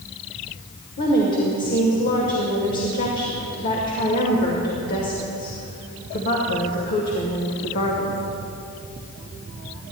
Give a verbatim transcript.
Leamington seems largely under subjection to that triumvirate of despots, the butler, the coachman, and the gardener.